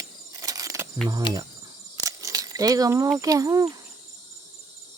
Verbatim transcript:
नाही ते गमो के हाँ